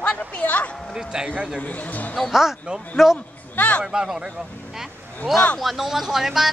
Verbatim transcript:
วันละปีเหรออันนี้ใจแค่อย่างนี้นมฮะนมนมหน้าไปบ้านทองได้ก่อนนะหัวนมมาทอนในบ้าน